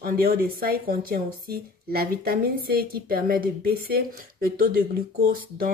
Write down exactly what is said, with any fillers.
En dehors de ça, il contient aussi la vitamine C qui permet de baisser le taux de glucose dans